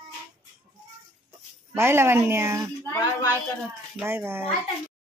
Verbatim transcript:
Bye Lavanya, bye bye.